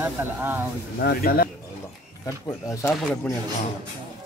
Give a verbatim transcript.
தலை ஆ ஓகே தலை கட் பண்ணி ஷார்ப்பாக கட் பண்ணி எடுக்கலாம்.